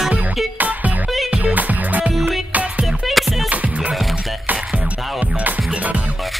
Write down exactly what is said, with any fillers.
We got the pieces.